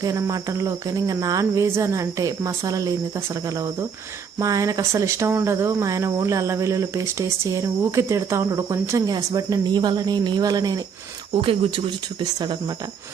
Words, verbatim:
అయినా మటన్లోకైనా ఇంకా non veg అని అంటే మసాలా లేనిది అసలు కలవదు. మా ఆయనకు అసలు ఇష్టం ఉండదు. మా ఆయన ఓన్లీ అల్లం వెల్లుల్లి పేస్ట్ వేస్ట్ చేయని ఊకే తిడతా ఉంటాడు. కొంచెం గ్యాస్ పట్టిన నీ వల్లనే నీ వల్లనే ఊకే గుజ్జు గుజ్జు చూపిస్తాడు అనమాట.